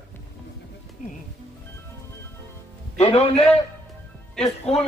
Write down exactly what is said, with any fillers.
इन्होंने स्कूल